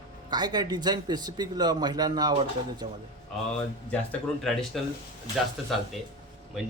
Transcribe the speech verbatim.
काय काय design specific महिलांना आवडतं त्याच्यामध्ये? जास्त करून ट्रॅडिशनल जास्त चालते, म्हणजे